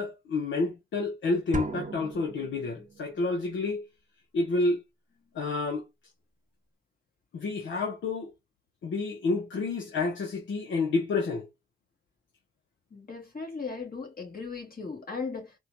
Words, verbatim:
mental health impact also it will be there psychologically. It will, um, we have to be increased anxiety and depression. Definitely, I do agree with you. And